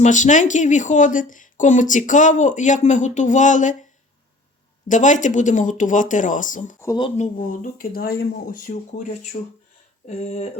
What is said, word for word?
Смачненький виходить. Кому цікаво, як ми готували, давайте будемо готувати разом. В холодну воду кидаємо оцю курячу е,